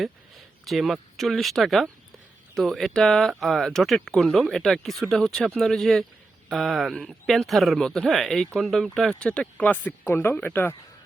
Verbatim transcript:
যে মাত্র চল্লিশ টাকা। তো এটা ডটেড কন্ডম, এটা কিছুটা হচ্ছে আপনার ওই যে প্যান্থারের মতন। হ্যাঁ, এই কন্ডমটা হচ্ছে একটা ক্লাসিক কন্ডম, এটা